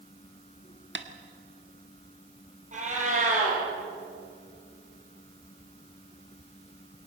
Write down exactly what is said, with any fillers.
(no speech)